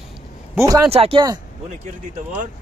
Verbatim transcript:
Bu qancha aka? Buni krediti bor.